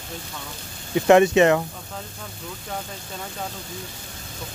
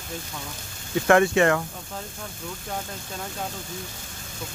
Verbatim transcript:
इफ्तारी क्या है? इफ्तारी sir fruit चाट है, चना चाट होती है।